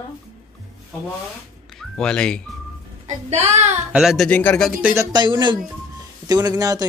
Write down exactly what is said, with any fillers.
Awa. Walay. Adda. Ala, da dyan karga. Ito'y tatay unag. Ito'y unag nato.